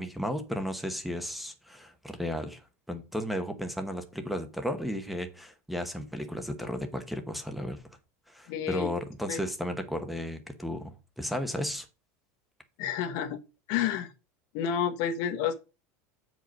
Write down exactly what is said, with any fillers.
Mickey Mouse, pero no sé si es real. Pero entonces me dejó pensando en las películas de terror y dije, ya hacen películas de terror de cualquier cosa, la verdad. Pero Sí, entonces pues también recordé que tú le sabes a eso. no, pues ves,